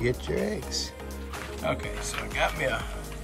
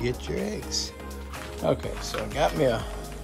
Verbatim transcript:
Get your eggs. Okay, so I got me a